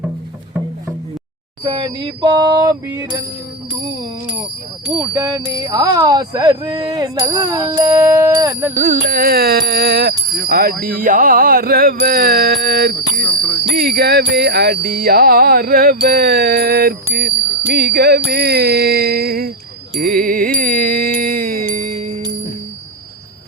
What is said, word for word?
தனி பாம்பிரண்டும் உடனே ஆசரு நல்ல நல்ல அடியாரவர்க்கு மிகவே அடியாரவர்க்கு மிகவே ஏ